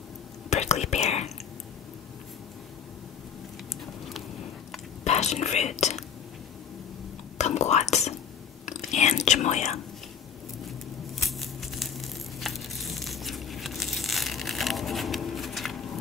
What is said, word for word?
prickly pear, passion fruit, kumquats, and chamoya.